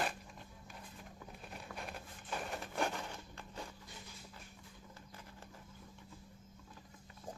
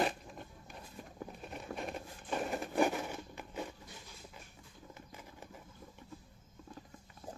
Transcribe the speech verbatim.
(no speech)